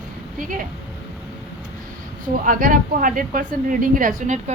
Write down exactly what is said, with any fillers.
ठीक है। सो so, अगर आपको हंड्रेड परसेंट रीडिंग रेजोनेट कर